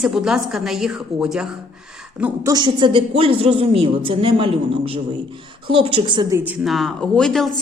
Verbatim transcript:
Будь ласка, на їх одяг. Ну, то, що це деколь, зрозуміло, це не малюнок живий. Хлопчик сидить на гойдалці.